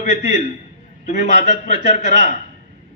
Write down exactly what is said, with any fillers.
येतील तुम्ही माझाच प्रचार करा